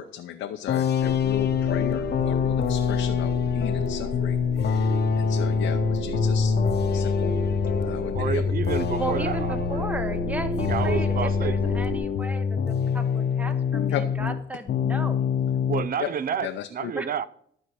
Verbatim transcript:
I mean, that was a, a real prayer, a real expression of pain and suffering. And so, yeah, was Jesus simple? Uh, what did he even before well, even before, yeah, he yeah, prayed if there's any way that this cup would pass from me. And God said no. Well, not yep. even that. Yeah, that's not true. even that.